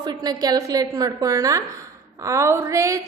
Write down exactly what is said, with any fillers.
ಪ್ರಾಫಿಟ್ನ calculate ಮಾಡ್ಕೊಳ್ಳೋಣ. Average